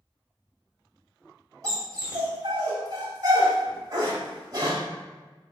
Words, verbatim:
(no speech)